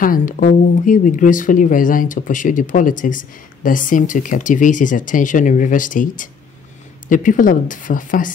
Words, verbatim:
And or will he be gracefully resigned to pursue the politics that seem to captivate his attention in Rivers State? The people of the